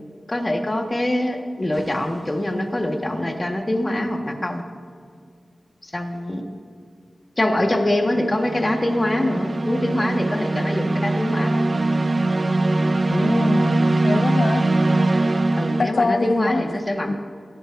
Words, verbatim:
có thể có cái lựa chọn, chủ nhân nó có lựa chọn là cho nó tiến hóa hoặc là không. Xong trong ở trong game thì có mấy cái đá tiến hóa nữa, muốn tiến hóa thì có thể cho nó dùng cái đá tiến hóa. Ừ, nếu mà nó tiến hóa thì nó sẽ mạnh.